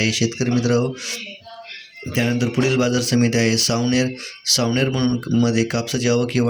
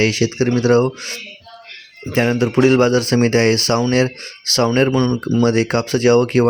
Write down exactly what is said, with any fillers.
हे शेतकरी मित्रांनो, त्यानंतर पुढील बाजार समिती आहे सावनेर. सावनेर म्हणून मध्ये कापसाची आवक ही